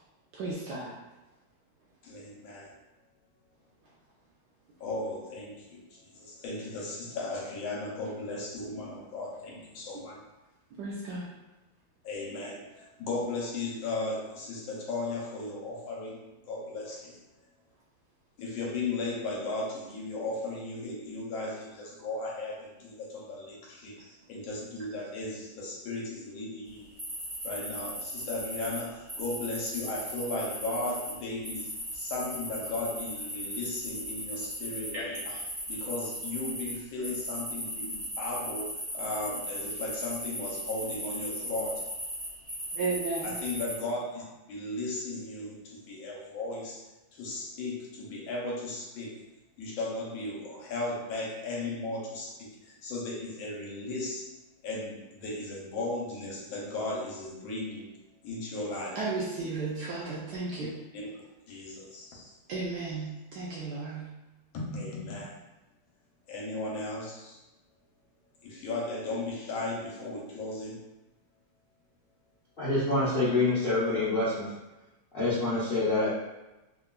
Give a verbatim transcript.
Praise God. Amen. Oh, thank you, Jesus. Thank you, the Sister Adriana. God bless you, woman of God. Thank you so much. Praise God. Amen. God bless you, uh, Sister Tonya, for your offering. God bless you. If you're being led by God to give your offering, you, you guys can just go ahead and do that on the link tree and just do that as the Spirit is leading you right now. Sister Adriana, God bless you. I feel like God, there is something that God is releasing in your spirit right now, because you've been feeling something bubble, um, as if like something was holding on your throat. Amen. I think that God is releasing you to be a voice, to speak, to be able to speak. You shall not be held back anymore to speak. So there is a release and there is a boldness that God is bringing into your life. I receive it, Father. Thank you. In Jesus. Amen. Thank you, Lord. Amen. Anyone else? If you are there, don't be shy before we close it. I just want to say greetings to everybody and blessings. I just want to say that